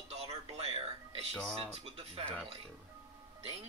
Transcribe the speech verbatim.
daughter Blair as she Dog sits with the family. Dapper. Then